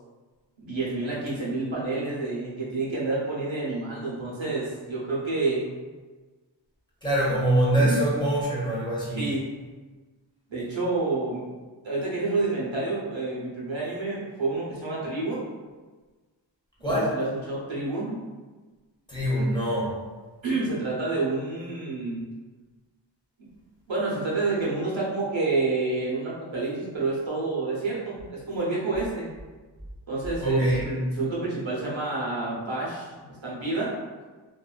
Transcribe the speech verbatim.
diez mil a quince mil paneles de, que tienen que andar poniendo y animando. Entonces, yo creo que Claro, como onda de stop motion o algo así. sí. De hecho, ahorita que dices lo de inventario, eh, mi primer anime fue uno que se llama Tribune. No sé si lo ¿Cuál? has escuchado, Tribune. Tribu, no. Se trata de un... Bueno, se trata de que el mundo está como que en un apocalipsis, pero es todo desierto. Es como el viejo oeste. Entonces, Ok. el, el sujeto principal se llama Vash Estampida.